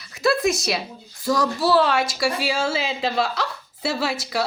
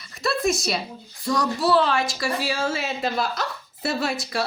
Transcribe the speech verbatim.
Хто це ще? Собачка фіолетова. Ах, собачка.